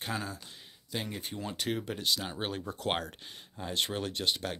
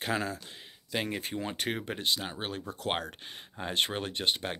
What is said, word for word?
kind of thing if you want to, but it's not really required. Uh, it's really just about